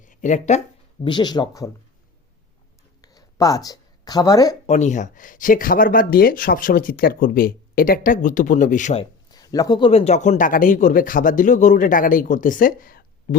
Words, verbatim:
এর একটা বিশেষ লক্ষণ। পাঁচ, খাবারে অনীহা, সে খাবার বাদ দিয়ে সবসময় চিৎকার করবে, এটা একটা গুরুত্বপূর্ণ বিষয়। লক্ষ্য করবেন যখন ডাকাডাকি করবে, খাবার দিলেও গরুটা ডাকাডাকি করতেছে,